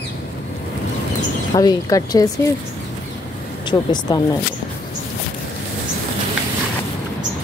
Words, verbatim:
అవి కట్ చేసి చూపిస్తాను నేను.